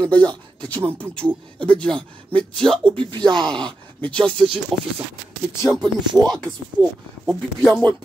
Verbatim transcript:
beya kechuma mpuntuo ebegina metia obibia metia station officer metia mpanimfo akesefo obibia mo